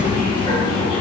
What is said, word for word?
(no speech)